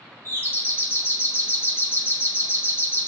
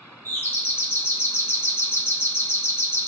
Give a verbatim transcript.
(no speech)